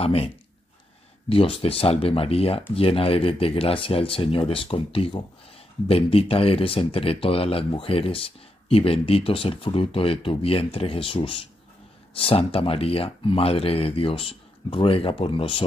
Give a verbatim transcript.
Amén. Dios te salve María, llena eres de gracia, el Señor es contigo. Bendita eres entre todas las mujeres, y bendito es el fruto de tu vientre Jesús. Santa María, Madre de Dios, ruega por nosotros